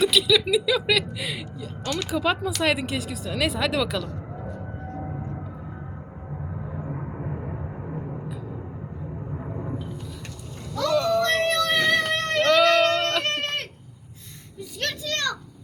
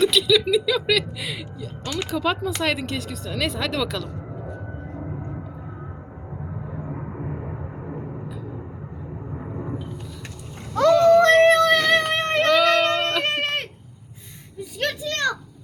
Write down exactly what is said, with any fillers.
Gülüm niye oraya? Ya, onu kapatmasaydın keşke üstüne. Neyse hadi bakalım.